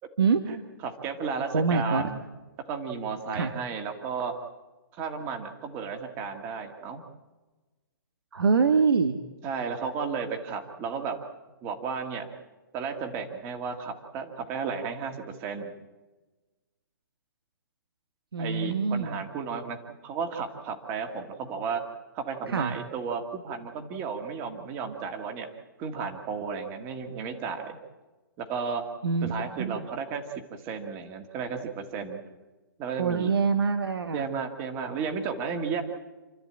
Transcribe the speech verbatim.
หืมขับแก๊ปเวลาราโอ้ ชกา my ร god แล้วก็มีมอไซค์ให้ค่ะแล้วก็ค่าน้ำมันอ่ะก็เบิกราชการได้เอ้าเฮ้ยใช่แล้วเขาก็เลยไปขับแล้วก็แบบบอกว่าเนี่ยตอนแรกจะแบ่งให้ว่าขับขับได้เท่าไหร่ให้ห้าสิบเปอร์เซ็นต์อืไอ้พลทหารมผู้น้อยคนนั้นเขาก็ขับขับไปครับผมแล้วเขาบอกว่าขับไปขับมาไอ้ค่ะตัวผู้พันมันก็เบี้ยวไม่ยอมไม่ยอมจ่ายบอกว่าเนี่ยเพิ่งผ่านโปรอะไรเงี้ยไม่ยังไม่จ่ายแล้วก็อืสุดท้ายคือเราเขามได้แค่สิบเปอร์เซ็นต์อะไรเงี้ยก็ได้แค่สิบเปอร์เซ็นต์แล้วก็จะมีโอ้แล้วแย่มากเลยอ่ะแย่มากแย่มากแล้วยังไม่จบนะยังมีแย่